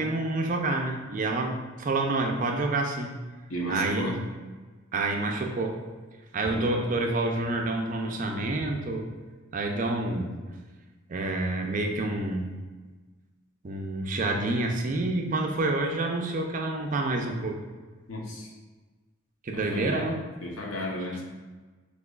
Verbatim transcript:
não jogar, né? E ela falou, não, pode jogar sim. E machucou? Aí, aí machucou. Aí o Dorival Júnior deu um pronunciamento, aí deu um, é, meio que um, um chiadinho assim, e quando foi hoje já anunciou que ela não tá mais no clube. Nossa. Que doideira. Bem cagado, né?